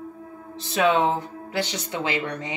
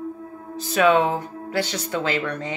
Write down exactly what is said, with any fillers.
So that's just the way we're made.